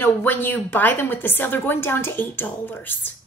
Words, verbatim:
You know, when you buy them with the sale, they're going down to eight dollars.